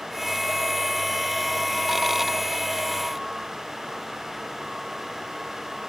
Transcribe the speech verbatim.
(no speech)